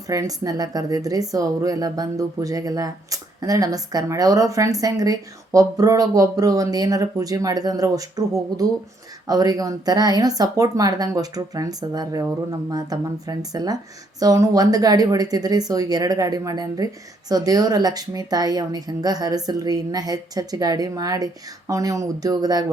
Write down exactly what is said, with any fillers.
ಫ್ರೆಂಡ್ಸ್ನೆಲ್ಲ ಕರೆದಿದ್ರಿ. So ಅವರು ಎಲ್ಲ ಬಂದು ಪೂಜೆಗೆಲ್ಲ ಅಂದರೆ ನಮಸ್ಕಾರ ಮಾಡಿ ಅವ್ರವ್ರ ಫ್ರೆಂಡ್ಸ್ ಹೆಂಗೆ ರೀ ಒಬ್ರೊಳಗೆ ಒಬ್ಬರು ಒಂದು ಏನಾರು ಪೂಜೆ ಮಾಡಿದ್ರು ಅಂದ್ರೆ ಅಷ್ಟರು ಹೋಗೋದು ಅವರಿಗೆ ಒಂಥರ ಏನೋ ಸಪೋರ್ಟ್ ಮಾಡ್ದಂಗೆ ಅಷ್ಟರು ಫ್ರೆಂಡ್ಸ್ ಅದಾರ ರೀ ಅವರು ನಮ್ಮ ತಮ್ಮನ ಫ್ರೆಂಡ್ಸ್ ಎಲ್ಲ. ಸೊ ಅವನು ಒಂದು ಗಾಡಿ ಹೊಡಿತಿದ್ರಿ, ಸೊ ಈಗ ಎರಡು ಗಾಡಿ ಮಾಡ್ಯಾನ್ರಿ. ಸೊ ದೇವರ ಲಕ್ಷ್ಮೀ ತಾಯಿ ಅವ್ನಿಗೆ ಹಂಗೆ ಹರಿಸಲ್ರಿ, ಇನ್ನೂ ಹೆಚ್ಚು ಹೆಚ್ಚು ಗಾಡಿ ಮಾಡಿ ಅವನಿಗೆ ಅವ್ನ ಉದ್ಯೋಗದಾಗ